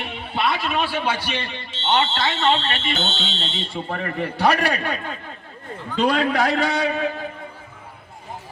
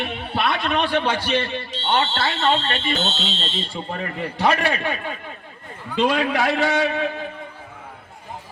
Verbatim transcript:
पांच नौ से बचे और टाइम आउट नदी होती नदी super third red do and die red